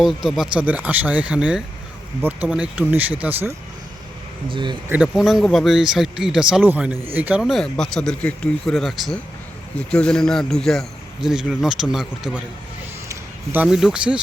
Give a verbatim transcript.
তো বাচ্চাদের আসা এখানে বর্তমানে একটু নিষেধ আছে, যে এটা পূর্ণাঙ্গভাবে এই সাইটটি এটা চালু হয় নাই, এই কারণে বাচ্চাদেরকে একটু ই করে রাখছে যে কেউ জানে না ঢুকে জিনিসগুলো নষ্ট না করতে পারে। তো আমি ঢুকছি।